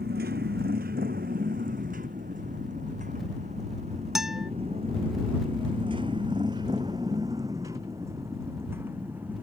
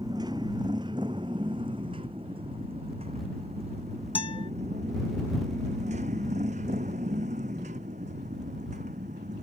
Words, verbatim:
(no speech)